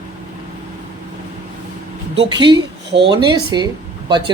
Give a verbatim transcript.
दुखी होने से बचना।